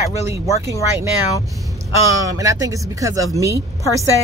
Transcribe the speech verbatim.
not really working right now. Um, and I think it's because of me per se.